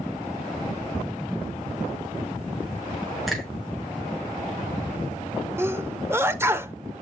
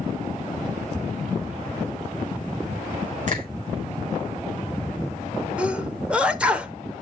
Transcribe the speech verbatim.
(no speech)